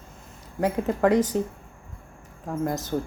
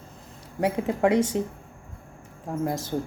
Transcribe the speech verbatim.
ਮੈਂ ਕਿਤੇ ਪੜ੍ਹੀ ਸੀ ਤਾਂ ਮੈਂ ਸੋਚਿਆ